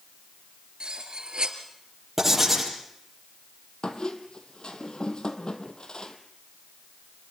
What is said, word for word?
(no speech)